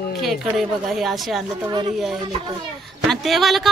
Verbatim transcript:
खेकडे बघा हे असे आणले तर वरी येईल इथं आणि ते वाला